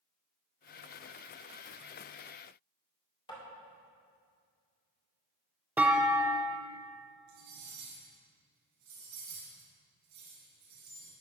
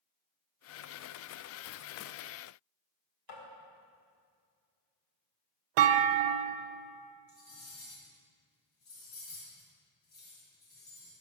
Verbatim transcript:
(no speech)